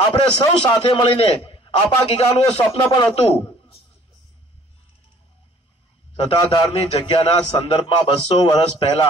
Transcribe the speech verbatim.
આપણે સૌ સાથે મળીને આપા ગીગાનું એ સ્વપ્ન પણ હતું. સત્તાધારની જગ્યાના સંદર્ભમાં બસો વર્ષ પહેલા